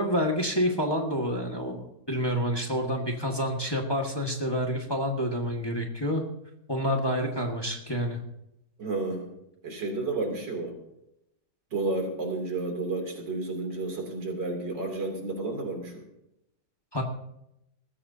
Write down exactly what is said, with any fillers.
vergi şeyi falan da o yani o bilmiyorum hani işte oradan bir kazanç yaparsan işte vergi falan da ödemen gerekiyor. Onlar da ayrı karmaşık yani. Ha. E şeyde de var bir şey o. Dolar alınca, dolar işte döviz alınca, satınca vergi. Arjantin'de falan da varmış o. Ha,